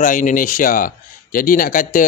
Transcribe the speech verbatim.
orang Indonesia. Jadi nak kata